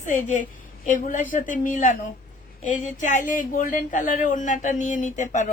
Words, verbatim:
এই যে এগুলার সাথে মিলানো, এই যে চাইলে গোল্ডেন কালারের ওড়নাটা নিয়ে নিতে পারো।